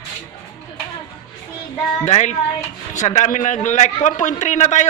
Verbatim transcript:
Dahil sa dami nag-like, one point three na tayo.